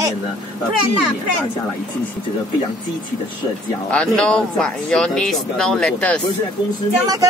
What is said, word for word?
呢，呃，避免大家来进行这个非常积极的社交。啊 ，no mayonnaise, no lettuce。不是在公司内。